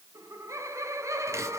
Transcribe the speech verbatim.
(no speech)